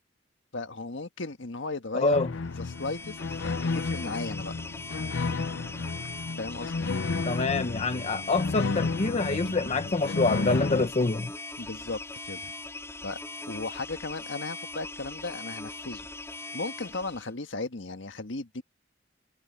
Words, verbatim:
فهو ممكن ان هو يتغير اه ذا سلايتست يفرق معايا انا بقى. فاهم قصدي؟ تمام، يعني ابسط تغيير هيفرق معاك في مشروعك، ده اللي انت تقصده. بالظبط كده. ف... وحاجه كمان انا هاخد بقى الكلام ده انا هنفذه. ممكن طبعا اخليه يساعدني، يعني اخليه يديني